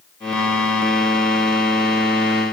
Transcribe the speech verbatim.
(no speech)